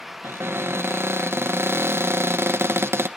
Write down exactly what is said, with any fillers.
(no speech)